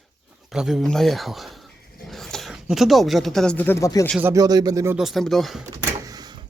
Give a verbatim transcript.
Prawie bym najechał. No to dobrze, to teraz te dwa pierwsze zabiorę i będę miał dostęp do